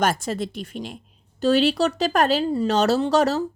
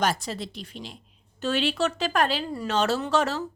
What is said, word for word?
বাচ্চাদের টিফিনে তৈরি করতে পারেন নরম গরম